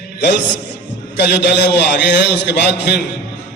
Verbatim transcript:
girls का जो दल है वो आगे है, उसके बाद फिर